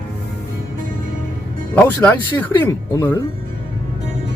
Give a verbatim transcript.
라오스 날씨 흐림. 오늘